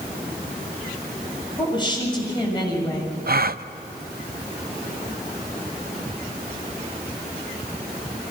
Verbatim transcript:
What was she to him anyway?